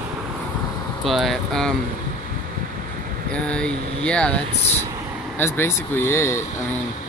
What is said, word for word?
But um, uh, yeah, that's that's basically it. I mean.